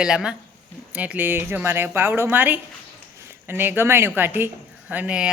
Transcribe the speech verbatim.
પેલામાં એટલે જો મારે પાવડો મારી અને ગમાણ્યું કાઢી અને